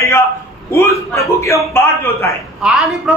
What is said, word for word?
उस प्रभु की हम बात जो होता है।